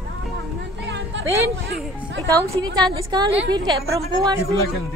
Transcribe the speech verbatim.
Pin, ikaw sini cantik sekali, Pin, kayak perempuan.